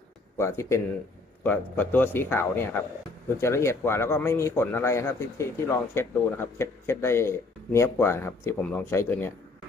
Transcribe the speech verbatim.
กว่าที่เป็นกว่ากว่าตัวสีขาวเนี่ยครับมันจะละเอียดกว่าแล้วก็ไม่มีขนอะไรครับที่ที่ที่ลองเช็ดดูนะครับเช็ดเช็ดได้เนียบกว่านะครับที่ผมลองใช้ตัวเนี้ย